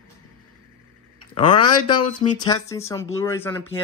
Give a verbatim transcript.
All right, that was me testing some Blu-rays on a piano.